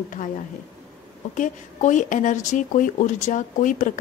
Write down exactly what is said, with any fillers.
उठाया है। ओके, कोई एनर्जी, कोई ऊर्जा, कोई प्रकार